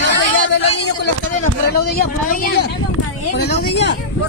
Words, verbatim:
Ya ven los niños con las cadenas, por el lado de allá, por el lado de allá. Por el lado de allá.